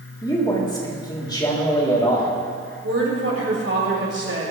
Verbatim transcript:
You weren't speaking generally at all. Word of what her father had said